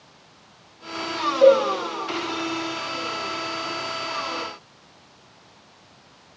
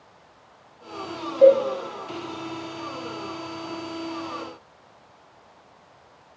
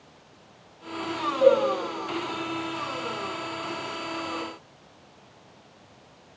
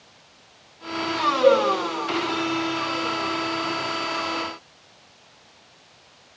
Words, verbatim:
(no speech)